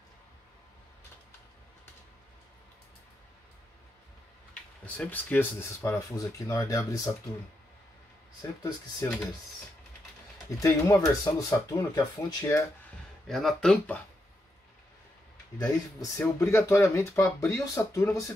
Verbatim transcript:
Eu sempre esqueço desses parafusos aqui na hora de abrir Saturno. Sempre estou esquecendo deles. E tem uma versão do Saturno que a fonte é, é na tampa. E daí você obrigatoriamente, para abrir o Saturno, você